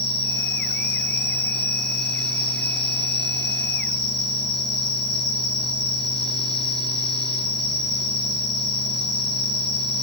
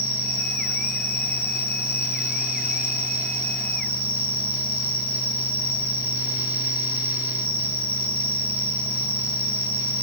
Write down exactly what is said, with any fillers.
(no speech)